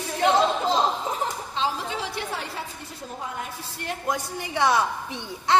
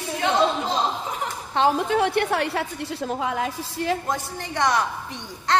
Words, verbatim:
好，我们最后介绍一下自己是什么花，来，西西，我是那个彼岸。